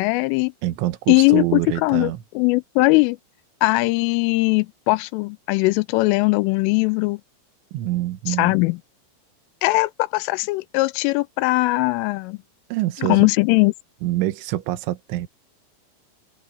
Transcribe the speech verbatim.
série Enquanto e ir costura e musicando. tal. Isso aí. Aí posso, às vezes eu tô lendo algum livro, Uhum. sabe? É pra passar assim, eu tiro pra, É, ou seja, como se diz? meio que seu passatempo.